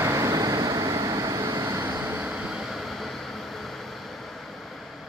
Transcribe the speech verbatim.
(no speech)